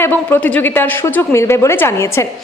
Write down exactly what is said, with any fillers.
এবং প্রতিযোগিতার সুযোগ মিলবে বলে জানিয়েছেন।